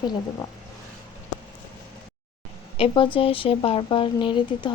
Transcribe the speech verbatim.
ফেলে দেব। এ পর্যায়ে এসে বারবার নেড়ে দিতে